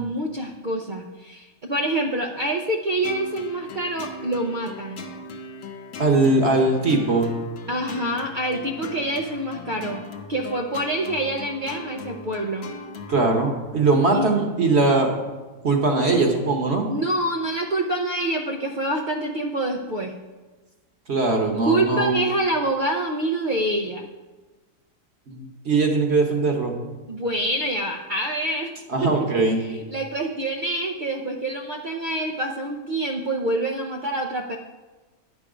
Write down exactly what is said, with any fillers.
muchas cosas. Por ejemplo, a ese que ella desenmascaró, lo matan. Al, al tipo. Ajá, al tipo que ella desenmascaró. Que fue por él que a ella le enviaron a ese pueblo. Claro, y lo matan y la culpan a ella, supongo, ¿no? No, no la culpan a ella porque fue bastante tiempo después. Claro, no. Culpan no. es al abogado amigo de ella. Y ella tiene que defenderlo. Bueno, ya va, a ver. Ah, ok. La cuestión es que después que lo matan a él, pasa un tiempo y vuelven a matar a otra persona.